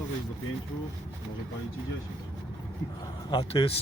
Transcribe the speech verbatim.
Do pięciu, może palić i dziesięć. A to jest